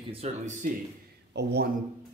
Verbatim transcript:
You can certainly see a one